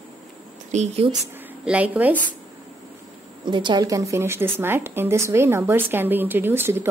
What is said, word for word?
three cubes. Likewise, the child can finish this mat. In this way, numbers can be introduced to the